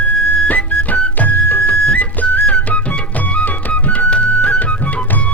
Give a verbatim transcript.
(no speech)